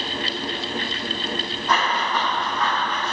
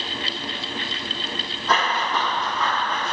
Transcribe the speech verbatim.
(no speech)